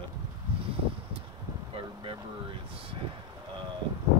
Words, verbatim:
If I remember, it's uh,